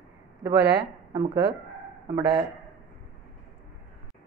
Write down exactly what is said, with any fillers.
ഇതുപോലെ നമുക്ക് നമ്മുടെ